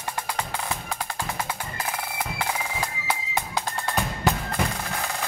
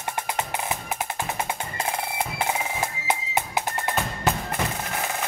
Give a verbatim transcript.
(no speech)